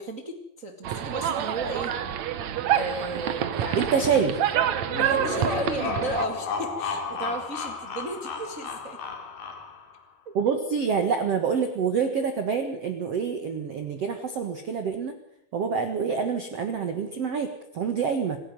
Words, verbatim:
خليكِ ت تبُصّي له بصّة اللي هو إيه، آآ أنت يعني شايف. ما حدّش قال يعني ده آه، ما تعرفيش أنتِ الدنيا هتمشي إزاي. وبُصّي يعني لأ، ما أنا باقول لِك وغير كده كمان إنه إيه، إن إن جينا حصل مشكلة بيننا، فبابا قال له إيه: "أنا مش مأمِن على بنتي معاك." فامضي قايمة.